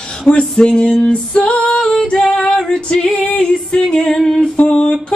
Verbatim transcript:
We're singing solidarity, singing for